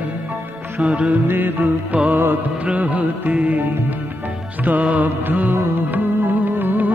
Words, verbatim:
স্মরণের পত্র হতে স্তব্ধ